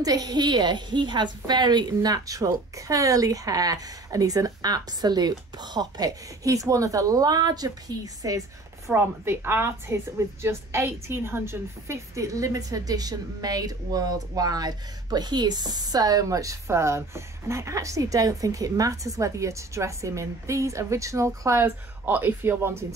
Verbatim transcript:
Under here, he has very natural curly hair and he's an absolute poppet. He's one of the larger pieces from the artist with just eighteen fifty limited edition made worldwide, but he is so much fun. And I actually don't think it matters whether you're to dress him in these original clothes or if you're wanting